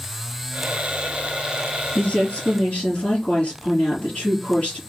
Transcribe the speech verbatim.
These explanations likewise point out the true course to